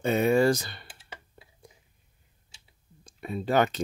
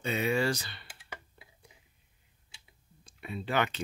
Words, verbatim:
as and document.